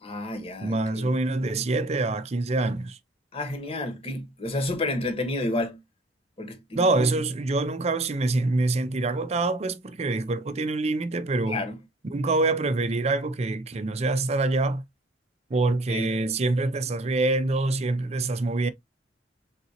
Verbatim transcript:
Ah, ya, ok. más o menos de siete a quince años. Ah, genial. qué- O sea, súper entretenido igual. Porque, No, eso es- yo nunca si me, sien- me sentiré agotado, pues porque el cuerpo tiene un límite, pero claro. nunca voy a preferir algo que, que no sea estar allá, Sí. porque siempre te estás riendo, siempre te estás moviendo.